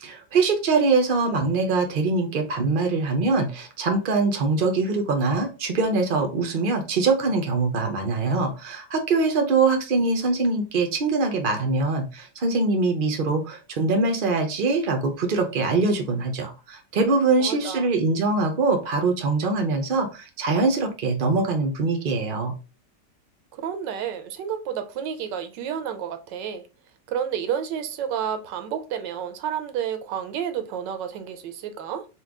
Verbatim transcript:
회식 자리에서 막내가 대리님께 반말을 하면 잠깐 정적이 흐르거나 주변에서 웃으며 지적하는 경우가 많아요. 학교에서도 학생이 선생님께 친근하게 말하면 선생님이 미소로 존댓말 써야지 라고 부드럽게 알려주곤 하죠. 대부분 맞아. 실수를 인정하고 바로 정정하면서 자연스럽게 넘어가는 분위기예요. 그렇네. 생각보다 분위기가 유연한 것 같아. 그런데 이런 실수가 반복되면 사람들 관계에도 변화가 생길 수 있을까?